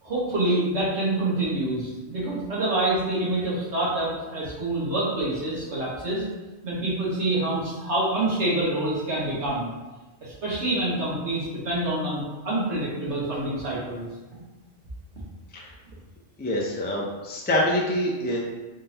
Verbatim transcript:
Hopefully, that trend continues because otherwise, the image of startups as cool workplaces collapses when people see how, how unstable roles can become, especially when companies depend on un- unpredictable funding cycles. Yes, um, stability